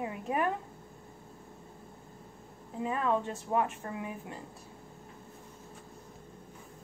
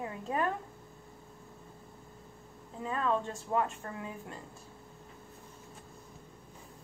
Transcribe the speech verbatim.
There we go. And now I'll just watch for movement.